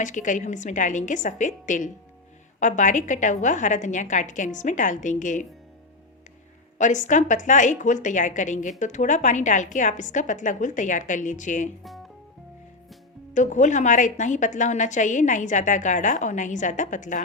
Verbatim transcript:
चम्मच के करीब हम इसमें डालेंगे सफ़ेद तिल और बारीक कटा हुआ हरा धनिया काट के हम इसमें डाल देंगे और इसका हम पतला एक घोल तैयार करेंगे। तो थोड़ा पानी डाल के आप इसका पतला घोल तैयार कर लीजिए। तो घोल हमारा इतना ही पतला होना चाहिए, ना ही ज़्यादा गाढ़ा और ना ही ज़्यादा पतला।